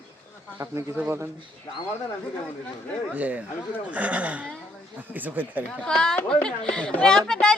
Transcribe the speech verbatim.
আপনি কিছু বলেন? কিছু করতে